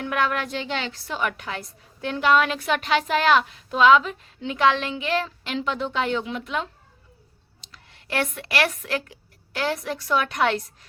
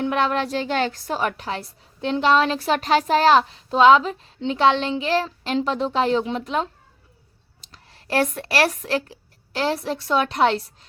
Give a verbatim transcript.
N बराबर आ जाएगा एक सौ अट्ठाईस। तो एन का मान एक सौ अट्ठाईस आया। तो अब निकाल लेंगे एन पदों का योग, मतलब एस एस एक एस एक सौ अट्ठाईस